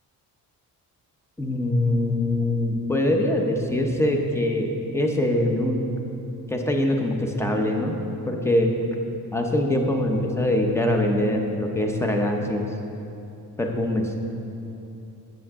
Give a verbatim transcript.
Mm, podría decirse que ese look que está yendo como que estable, ¿no? Porque hace un tiempo me empecé a dedicar a vender lo que es fragancias, perfumes.